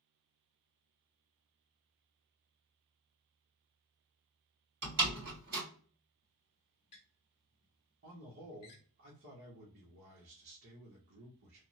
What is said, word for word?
On the whole, I thought I would be wise to stay with a group which